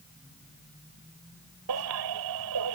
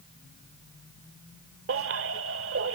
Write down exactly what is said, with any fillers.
(no speech)